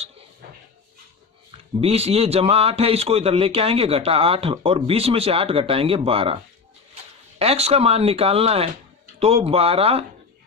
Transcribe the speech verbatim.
बीस, ये जमा आठ है, इसको इधर लेके आएंगे, घटा आठ, और बीस में से आठ घटाएंगे बारह। एक्स का मान निकालना है तो बारह